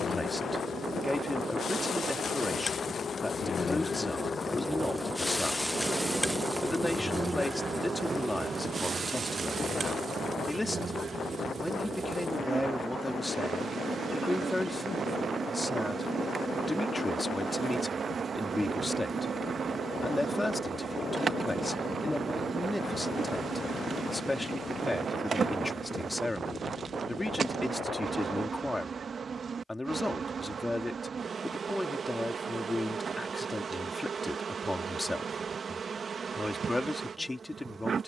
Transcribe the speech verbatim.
replace it, gave him a written declaration that the enclosed zone was not the sun. But the nation placed little reliance upon the testimony. He listened to it, and when he became aware of what they were saying, he grew very thoughtful and sad. Demetrius went to meet him in regal state, and their first interview took place in a magnificent tent, specially prepared for the interesting ceremony. The regent instituted an inquiry, and the result was a verdict that the boy had died from a wound accidentally inflicted upon himself. While his brothers had cheated and robbed